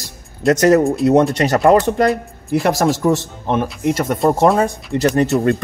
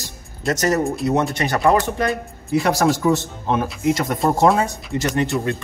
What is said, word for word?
let's say that you want to change a power supply, you have some screws on each of the four corners. You just need to replace